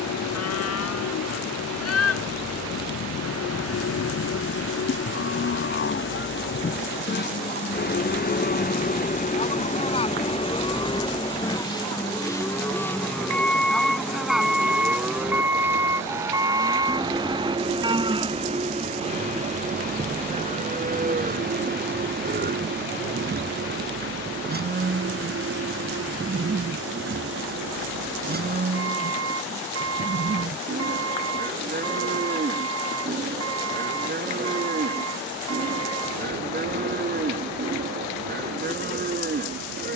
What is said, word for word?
(no speech)